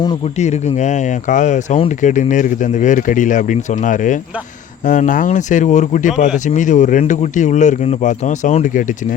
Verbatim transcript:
மூணு குட்டி இருக்குங்க, என் கா சவுண்டு கேட்டுன்னே இருக்குது அந்த வேறு கடியில் அப்படின்னு சொன்னார். நாங்களும் சரி ஒரு குட்டியை பார்த்தாச்சு, மீதி ஒரு ரெண்டு குட்டி உள்ளே இருக்குன்னு பார்த்தோம், சவுண்டு கேட்டுச்சுன்னு.